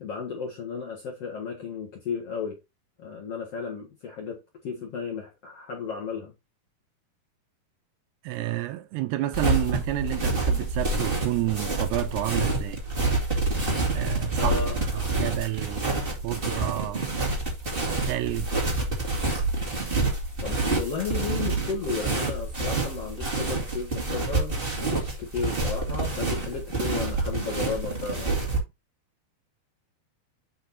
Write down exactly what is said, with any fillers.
يبقى عندي الاوبشن ان انا اسافر اماكن كتير قوي، آه، ان انا فعلا في حاجات كتير في دماغي مح- حابب اعملها. آه، انت مثلا المكان اللي انت بتحب تسافره تكون طبيعته عاملة ازاي؟ آه، صحراء، جبل، خضرة، تلج. طب والله دي مش كله يعني، انا الصراحه ما عنديش خبره كتير في السفر، مش كتير الصراحه، فدي حاجات كتير انا حابب اجربها فعلا.